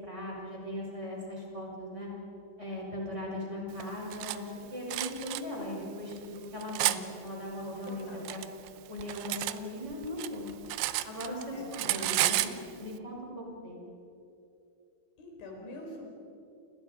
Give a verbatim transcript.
já tem essa, essas fotos, né, é, penduradas na casa, porque ele foi dela, e depois que ela volta, ela dá valor também para mulher da família, não foi. Agora o seu sobrinho, né? Me conta um pouco dele. Então, meu